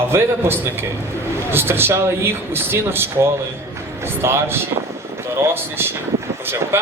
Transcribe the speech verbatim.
А ви, випускники, зустрічали їх у стінах школи, старші, доросліші, вже